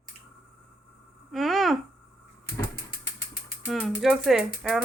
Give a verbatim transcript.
হুম হুম জ্বলছে।